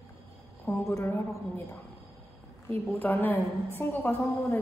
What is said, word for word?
공부를 하러 갑니다. 이 모자는 친구가 선물해